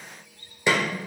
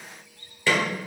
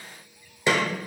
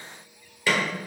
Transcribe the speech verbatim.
(no speech)